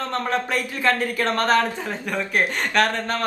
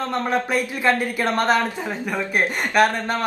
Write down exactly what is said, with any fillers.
നമ്മളെ പ്ലേറ്റിൽ കണ്ടിരിക്കണം, അതാണ് ചലഞ്ച്. ഓക്കെ, കാരണം എന്താ